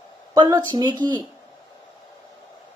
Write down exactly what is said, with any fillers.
पल्लो छिमेकी